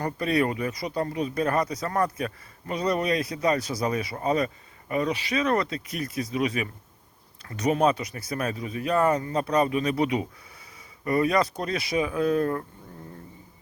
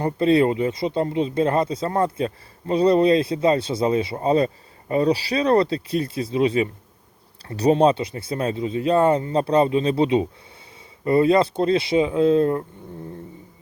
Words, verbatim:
періоду. Якщо там будуть зберігатися матки, можливо, я їх і далі залишу. Але розширювати кількість, друзі, двоматочних сімей, друзі, я, направду, не буду. Я скоріше